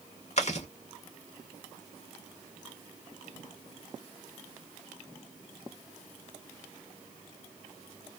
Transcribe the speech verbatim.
(no speech)